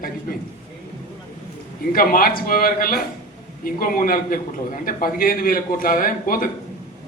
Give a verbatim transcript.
తగ్గిపోయింది. ఇంకా మార్చి పోయే వరకల్లా ఇంకో మూడు నాలుగు వేల కోట్లు అవుతుంది, అంటే పదిహేను వేల కోట్ల ఆదాయం పోతుంది.